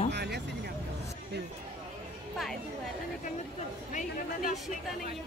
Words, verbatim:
पाय धुवायला निघालं नाही, निश्चित नाही.